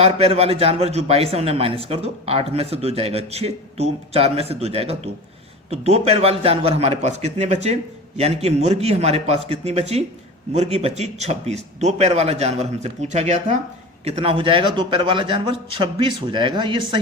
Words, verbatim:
चार पैर वाले जानवर जो बाईस है उन्हें माइनस कर दो, आठ में से दो जाएगा छः, दो चार में से दो जाएगा दो, तो दो पैर वाले जानवर हमारे पास कितने बचे, यानी कि मुर्गी हमारे पास कितनी बची, मुर्गी बची छब्बीस। दो पैर वाला जानवर हमसे पूछा गया था, कितना हो जाएगा दो पैर वाला जानवर, छब्बीस हो जाएगा, ये सही